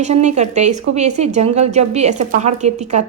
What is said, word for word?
नहीं करते, इसको भी ऐसे जंगल जब भी ऐसे पहाड़ खेती का